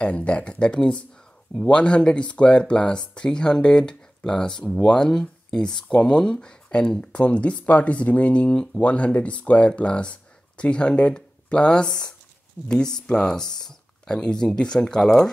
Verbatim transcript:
and that. That means one hundred square plus three hundred plus one is common, and from this part is remaining one hundred square plus three hundred plus this plus, I'm using different color,